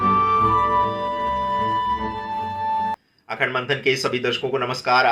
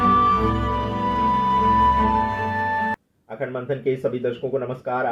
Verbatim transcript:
अखंड मंथन के सभी दर्शकों को नमस्कार।